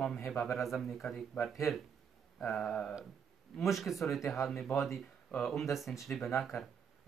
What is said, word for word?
कौम है बाबर आजम ने कल एक बार फिर मुश्किल सूरत हाल में बहुत ही उम्दा सेंचुरी बनाकर